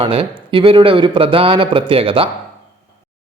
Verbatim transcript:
ആണ് ഇവരുടെ ഒരു പ്രധാന പ്രത്യേകത.